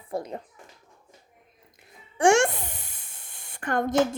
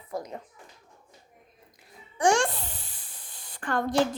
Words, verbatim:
oluyor. Üf, kavga ediyor.